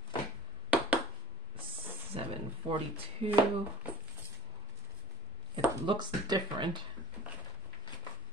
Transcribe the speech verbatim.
seven forty-two. It looks different.